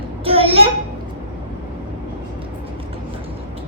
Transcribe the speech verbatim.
Dölle.